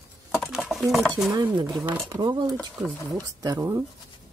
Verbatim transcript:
И начинаем нагревать проволочку с двух сторон.